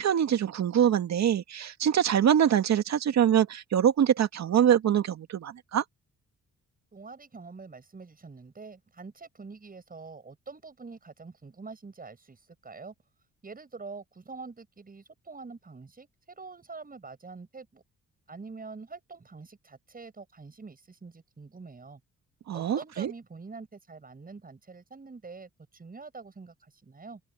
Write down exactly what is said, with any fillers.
편인지 좀 궁금한데 진짜 잘 맞는 단체를 찾으려면 여러 군데 다 경험해 보는 경우도 많을까? 동아리 경험을 말씀해 주셨는데 단체 분위기에서 어떤 부분이 가장 궁금하신지 알 수 있을까요? 예를 들어 구성원들끼리 소통하는 방식, 새로운 사람을 맞이하는 태도, 아니면 활동 방식 자체에 더 관심이 있으신지 궁금해요. 어, 어떤 그래? 점이 본인한테 잘 맞는 단체를 찾는 데 더 중요하다고 생각하시나요?